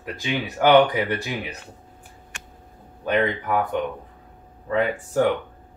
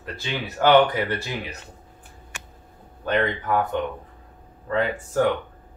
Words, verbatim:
The Genius. Oh, okay, The Genius. Larry Poffo. Right? So,